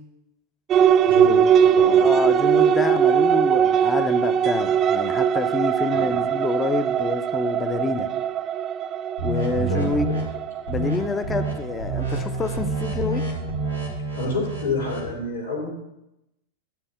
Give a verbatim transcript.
جون ويك ده عملوا له عالم بقى بتاعه، يعني حتى في فيلم نزل له قريب اسمه باليرينا. وجون ويك باليرينا ده كانت، انت شفت اصلا سلسله جون ويك؟ انا شفت يعني اول